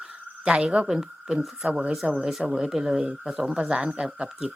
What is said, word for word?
ใจก็เป็นเป็นเสวยเสวยเสวยไปเลยผสมผสานกับกับจิต